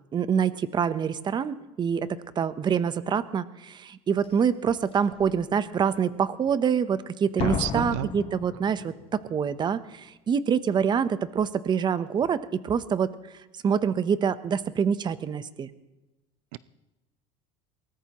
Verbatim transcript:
н- найти правильный ресторан, и это как-то время затратно. И вот мы просто там ходим, знаешь, в разные походы, вот какие-то Ясно, места, да. какие-то вот, знаешь, вот такое, да. И третий вариант — это просто приезжаем в город и просто вот смотрим какие-то достопримечательности.